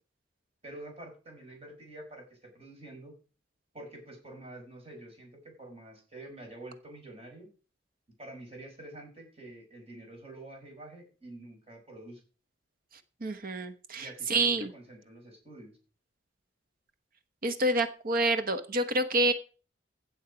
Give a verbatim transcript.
pero una parte también la invertiría para que esté produciendo, porque pues por más, no sé, yo siento que por más que me haya vuelto millonario, para mí sería estresante que el dinero solo baje y baje y nunca produzca. Ujú. Y así también me Sí, concentro en los estudios. estoy de acuerdo. Yo creo que